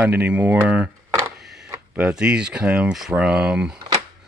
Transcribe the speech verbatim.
anymore, but these come from